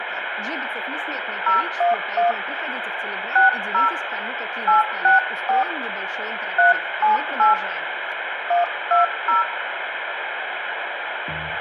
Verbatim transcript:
Джибитсов несметное количество, поэтому приходите в Телеграм и делитесь, кому какие достались. Устроим небольшой интерактив. А мы продолжаем.